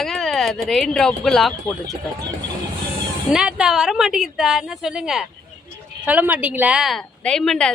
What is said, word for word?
அது rain ட்ராப்புக்கு lock போட்டு வச்சுக்கோங்க. என்னத்தா வர மாட்டேங்குதா? என்ன சொல்லுங்க, சொல்ல மாட்டீங்களா? டைமண்ட்